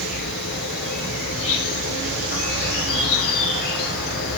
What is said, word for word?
(no speech)